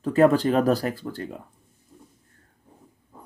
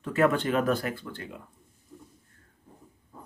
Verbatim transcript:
तो क्या बचेगा, दस एक्स बचेगा।